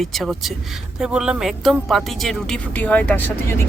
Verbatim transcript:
ইচ্ছা করছে, তাই বললাম একদম পাতি যে রুটি ফুটি হয় তার সাথে যদি